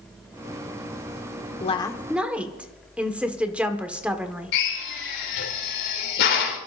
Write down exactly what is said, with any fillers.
Last night, insisted Jumper stubbornly.